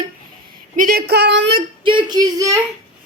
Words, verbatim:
Bir de karanlık gökyüzü.